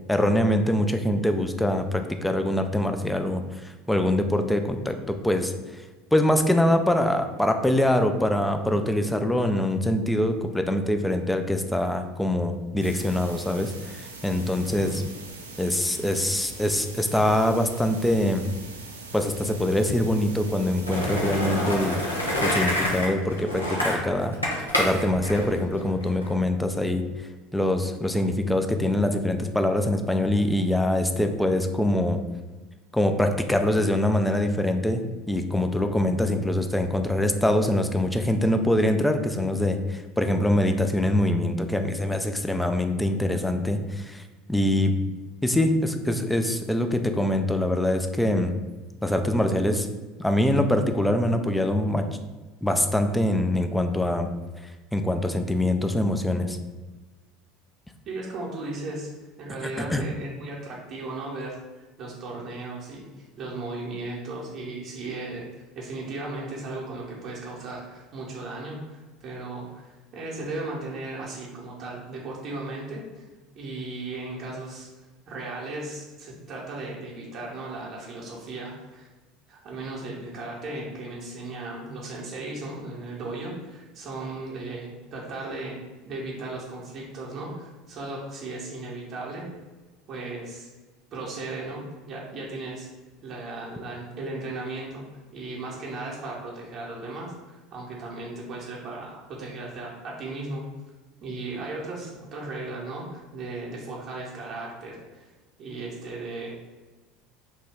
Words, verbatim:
erróneamente mucha gente busca practicar algún arte marcial o, o algún deporte de contacto, pues, pues más que nada para, para pelear o para, para utilizarlo en un sentido completamente diferente al que está como direccionado, ¿sabes? Entonces, es, es, es, está bastante, pues hasta se podría decir bonito cuando encuentras realmente el, el significado de por qué practicar cada, cada arte marcial. Por ejemplo, como tú me comentas ahí, los, los significados que tienen las diferentes palabras en español y, y ya este puedes como, como practicarlos desde una manera diferente y como tú lo comentas, incluso hasta encontrar estados en los que mucha gente no podría entrar, que son los de, por ejemplo, meditación en movimiento, que a mí se me hace extremadamente interesante. Y, y sí, es, es, es, es lo que te comento. La verdad es que mm, las artes marciales, a mí en lo particular, me han apoyado mach- bastante en, en cuanto a, en cuanto a sentimientos o emociones. Y es como tú dices, en realidad eh, es muy atractivo, ¿no? Ver los torneos y los movimientos y sí, eh, definitivamente es algo con lo que puedes causar mucho daño, pero eh, se debe mantener así como tal, deportivamente y en casos reales se trata de, de evitar, ¿no? La, la filosofía al menos del, del karate que me enseñan los senseis, ¿no? En el dojo, son de tratar de, de evitar los conflictos, ¿no? Solo si es inevitable, pues procede, ¿no? Ya, ya tienes la- la- el entrenamiento y más que nada es para proteger a los demás, aunque también te puede ser para protegerte a, a ti mismo. Y hay otras, otras reglas, ¿no? De, de forjar el carácter y este de